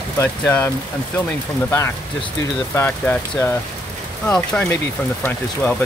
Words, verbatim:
but um, I'm filming from the back just due to the fact that, uh, well, I'll try maybe from the front as well, but